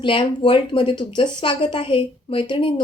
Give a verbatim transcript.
Glam वर्ल्डमध्ये तुमचं स्वागत आहे. मैत्रिणींनो,